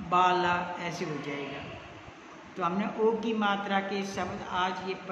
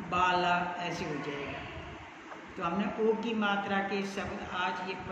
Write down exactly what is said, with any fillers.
बाला ऐसे हो जाएगा। तो हमने ओ की मात्रा के शब्द आज ये